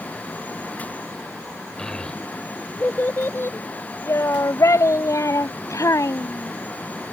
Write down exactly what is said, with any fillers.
You're running out of time.